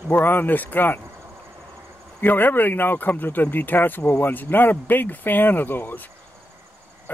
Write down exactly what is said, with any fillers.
were on this gun. You know, everything now comes with them detachable ones. Not a big fan of those.